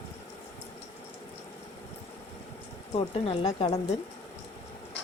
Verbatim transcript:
போட்டு நல்லா கலந்து